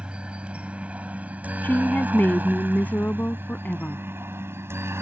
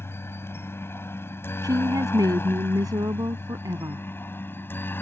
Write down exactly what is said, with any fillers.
She has made me miserable forever.